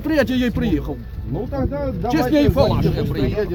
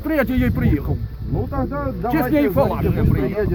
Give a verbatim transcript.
Третій приїхав. Ну, тогда давайте... Чеснее Фалаш приїхав.